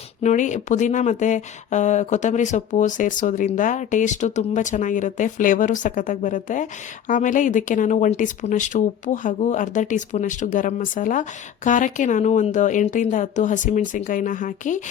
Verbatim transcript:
ನೋಡಿ, ಪುದೀನ ಮತ್ತು ಕೊತ್ತಂಬರಿ ಸೊಪ್ಪು ಸೇರಿಸೋದ್ರಿಂದ ಟೇಸ್ಟು ತುಂಬ ಚೆನ್ನಾಗಿರುತ್ತೆ, ಫ್ಲೇವರು ಸಖತ್ತಾಗಿ ಬರುತ್ತೆ. ಆಮೇಲೆ ಇದಕ್ಕೆ ನಾನು ಒನ್ ಟೀ ಸ್ಪೂನಷ್ಟು ಉಪ್ಪು ಹಾಗೂ ಅರ್ಧ ಟೀ ಸ್ಪೂನಷ್ಟು ಗರಂ ಮಸಾಲ, ಖಾರಕ್ಕೆ ನಾನು ಒಂದು ಎಂಟರಿಂದ ಹತ್ತು ಹಸಿಮೆಣಸಿನ್ಕಾಯಿನ ಹಾಕಿ